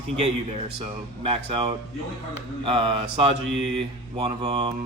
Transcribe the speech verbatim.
can get you there. So max out. Uh, Saji, one of them.